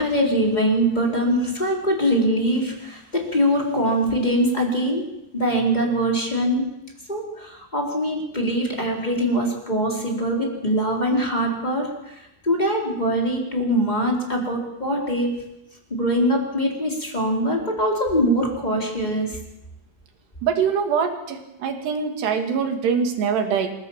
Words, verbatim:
a rewind button so I could relive that pure confidence again, the younger version. So of me believed everything was possible with love and hard work. Today I worry too much about what if. Growing up made me stronger but also more cautious. But you know what? I think childhood dreams never die.